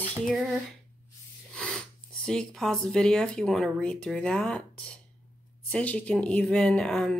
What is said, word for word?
here. So you can pause the video if you want to read through that. It says you can even um,